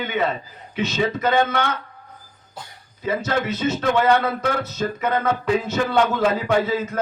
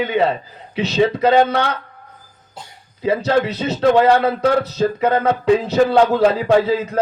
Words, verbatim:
आहे की शेतकऱ्यांना त्यांच्या विशिष्ट वयानंतर शेतकऱ्यांना पेन्शन लागू झाली पाहिजे. इथल्या